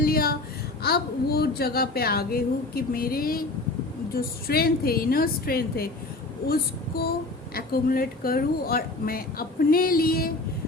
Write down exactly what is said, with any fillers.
लिया। अब वो जगह पे आ गई हूँ कि मेरे जो स्ट्रेंथ है, इनर स्ट्रेंथ है, उसको एक्यूमुलेट करूँ और मैं अपने लिए